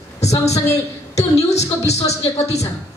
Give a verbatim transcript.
सँगसँगै त्यो न्युजको विश्वसनीय कति छ